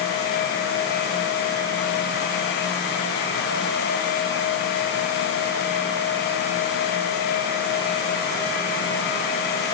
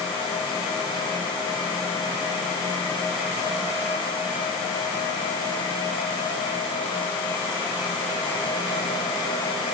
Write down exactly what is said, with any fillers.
(no speech)